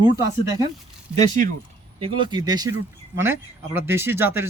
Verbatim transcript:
Root আছে দেখেন, দেশি রুট। এগুলো কি দেশি রুট, মানে আপনার দেশি জাতের